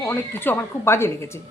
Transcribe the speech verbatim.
অনেক কিছু আমার খুব বাজে লেগেছে।